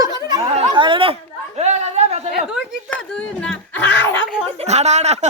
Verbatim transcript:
আরে রে এ রে দুই কিন্তু দুই না আড়া আড়া